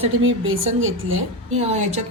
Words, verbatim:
त्यासाठी मी बेसन घेतले. याच्यात